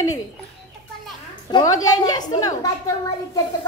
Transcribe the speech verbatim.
రోజు ఏం చేస్తున్నావు?